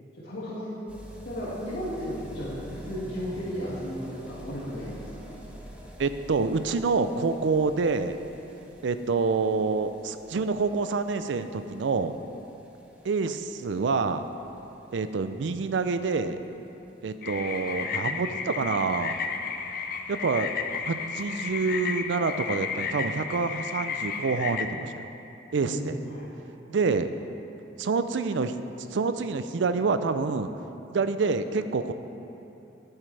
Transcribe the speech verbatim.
じゃ、たまたまそういうだから今までじゃあ、全然基本的にはそんなゴルフ部やってたんですか？えっと、うちの高校で、えっと、自分の高校さんねん生の時のエースは、えっと、右投げで、えっと、何本出てたかな、やっぱはちじゅうななとかだったら多分ひゃくさんじゅう後半は出てましたよ。エースで。で、その次の、その次の左は多分、左で結構こう